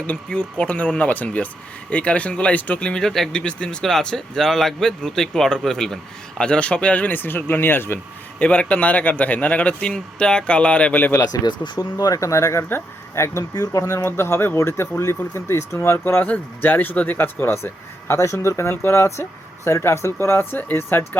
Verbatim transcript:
একদম পিওর কটনের ওড়না পাচ্ছেন ভিউয়ার্স। এই কালেকশনগুলো স্টক লিমিটেড, এক দুই পিস তিন পিস করে আছে, যারা লাগবে দ্রুত একটু অর্ডার করে ফেলবেন, আর যারা শপে আসবেন স্ক্রিনশটগুলো নিয়ে আসবেন। এবার একটা নায়রা কাট দেখাই, নায়রা কাটের তিনটা কালার অ্যাভেলেবেল আছে ভিউয়ার্স, খুব সুন্দর একটা নায়রা কাটটা একদম পিওর কটনের মধ্যে হবে, বডিতে ফুললি ফুল কিন্তু স্টোন ওয়ার্ক করা আছে, জারি সুতা দিয়ে কাজ করা আছে, হাতায় সুন্দর প্যানেল করা আছে, সাইডে টার্সেল করা আছে, এই সাইড